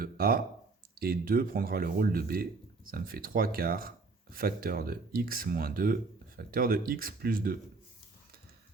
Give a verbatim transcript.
de A, et deux prendra le rôle de B. Ça me fait trois quarts, facteur de x moins deux, facteur de x plus deux.